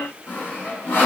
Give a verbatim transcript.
(no speech)